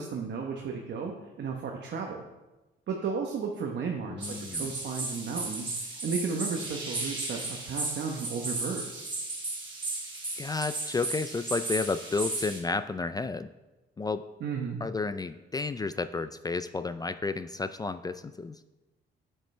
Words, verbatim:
them know which way to go and how far to travel. But they'll also look for landmarks like the coastlines and mountains, and they can remember special routes that are passed down from older birds. Gotcha. Okay, so it's like they have a built-in map in their head. Well, are Hmm there any dangers that birds face while they're migrating such long distances?